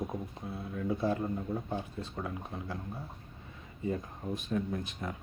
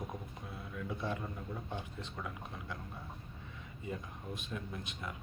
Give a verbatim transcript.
ఒక రెండు కార్లు ఉన్నా కూడా పార్క్ చేసుకోవడానికి అనుగుణంగా ఈ యొక్క హౌస్ నిర్మించినారు.